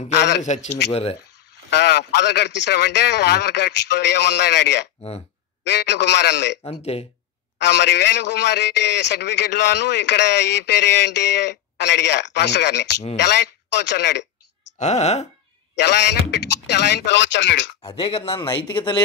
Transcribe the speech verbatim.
చచ్చింది గొర్రె. Aadhaar card తీసుకురామంటే Aadhaar card ఏముందని అడిగా, వేణుకుమార్ అంది. అంతే. మరి వేణుకుమారి సర్టిఫికెట్ లోను ఇక్కడ ఈ పేరు ఏంటి అని అడిగా మాస్టర్ గారిని. ఎలా అయినా పిలవచ్చు అన్నాడు. ఎలా అయినా పెట్టుకోవచ్చు, ఎలా అయినా పిలవచ్చు అన్నాడు. అదే కదా నైతికత లేదు.